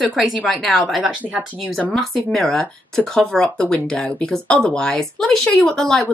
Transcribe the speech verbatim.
so crazy right now that I've actually had to use a massive mirror to cover up the window, because otherwise, let me show you what the light would